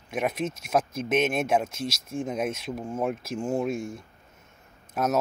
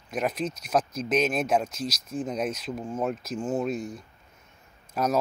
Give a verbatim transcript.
graffiti fatti bene da artisti, magari su molti muri. Ah, no.